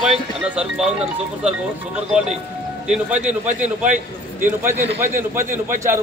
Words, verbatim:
అన్న సరుకు బాగుంది అన్న, సూపర్ సరుకు, సూపర్ క్వాలిటీ. तीन रुपये तीन रुपये तीन रुपये तीन रुपये तीन रुपये तीन रुपये तीन रुपये चार